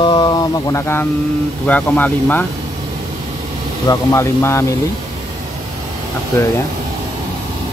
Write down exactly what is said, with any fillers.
Menggunakan dua koma lima mili kabelnya.